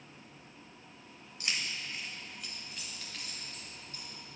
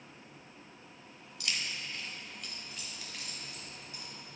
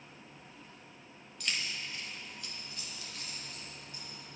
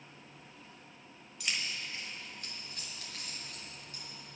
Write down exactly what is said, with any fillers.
(no speech)